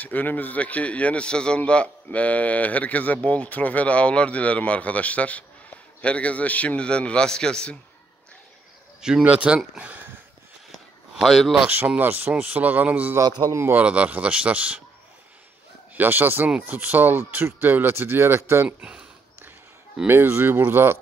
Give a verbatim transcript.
Önümüzdeki yeni sezonda e, herkese bol trofeli avlar dilerim arkadaşlar. Herkese şimdiden rast gelsin. Cümleten hayırlı akşamlar. Son sloganımızı da atalım bu arada arkadaşlar. Yaşasın kutsal Türk devleti diyerekten mevzuyu burada